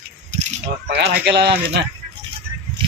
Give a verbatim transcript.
ಪಗಾರ ಹಾಕಿಲ್ಲ ಅಂದಿನ